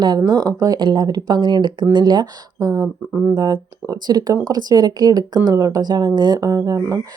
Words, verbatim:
ായിരുന്നു. അപ്പോൾ എല്ലാവരും ഇപ്പം അങ്ങനെ എടുക്കുന്നില്ല. എന്താ ചുരുക്കം കുറച്ച് പേരൊക്കെ എടുക്കുന്നുള്ളൂ കേട്ടോ ചടങ്ങ് കാരണം